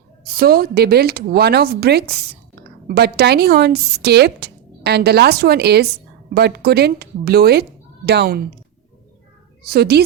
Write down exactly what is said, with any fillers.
So they built one of bricks, but tiny horn escaped, and the last one is but couldn't blow it down. So these